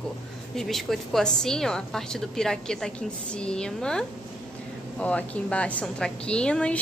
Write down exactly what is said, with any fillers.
Os biscoitos ficou assim, ó. A parte do piraquê tá aqui em cima. Ó, aqui embaixo são traquinas.